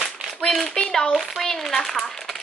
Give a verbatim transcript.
วิมปี้ดอลฟินนะคะ